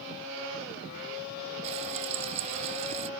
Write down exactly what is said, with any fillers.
(no speech)